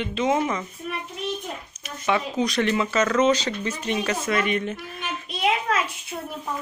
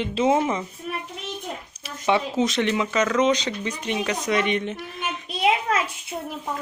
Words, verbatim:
Дома. Смотрите, покушали макарошек, быстренько сварили.